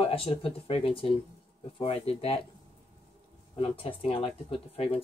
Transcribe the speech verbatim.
I should have put the fragrance in before I did that. When I'm testing, I like to put the fragrance